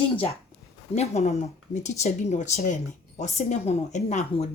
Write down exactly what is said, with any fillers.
ginger ne hono no me teacher bi no kire me o se ne hono na ho